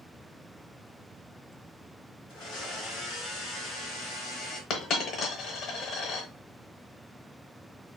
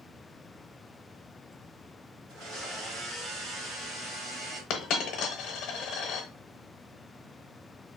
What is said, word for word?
(no speech)